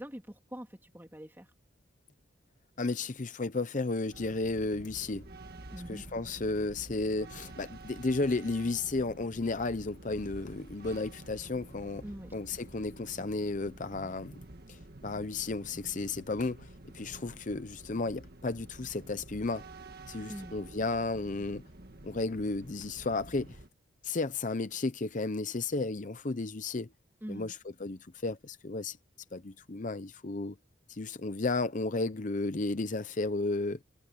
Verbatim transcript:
Non, mais pourquoi en fait tu pourrais pas les faire? Un métier que je pourrais pas faire, heu, je dirais, heu, huissier. Parce que Mmh. je pense, heu, c'est bah, dé déjà les les huissiers en en général, ils ont pas une, heu, une bonne réputation quand Mouais. on sait qu'on est concerné, heu, par un par un huissier, on sait que c'est c'est pas bon et puis je trouve que justement il y a pas du tout cet aspect humain. C'est juste Mmh. on vient, on on règle, heu, des histoires. Après, certes, c'est un métier qui est quand même nécessaire, il en faut des huissiers, mais moi Mmh. je pourrais pas du tout le faire parce que ouais, c'est c'est pas du tout humain. Il faut c'est juste on vient, on règle, heu, les les affaires, heu